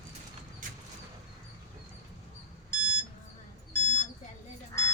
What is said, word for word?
(no speech)